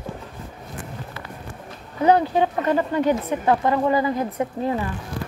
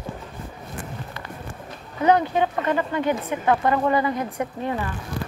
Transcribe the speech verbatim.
Hala, ang hirap maghanap ng headset ah. Parang wala ng headset ngayon ah.